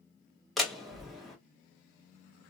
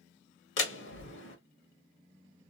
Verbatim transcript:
(no speech)